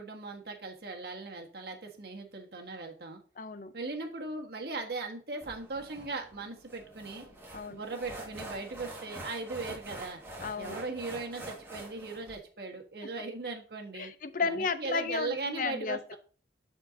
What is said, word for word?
కుటుంబం అంతా కలిసి వెళ్ళాలని వెళ్తాం. లేకపోతే స్నేహితులతోనే వెళ్తాం. అవును. వెళ్ళినప్పుడు మళ్ళీ అదే అంతే సంతోషంగా మనసు పెట్టుకుని బుర్ర పెట్టుకుని బయటకు వస్తే ఆ ఇది వేరు కదా. ఎవరో హీరోయిన్ చచ్చిపోయింది, హీరో చచ్చిపోయాడు, ఏదో అయింది అనుకోండి, ఇప్పుడు అన్ని అట్లాగే వెళ్ళగానే బయటకు వస్తాం.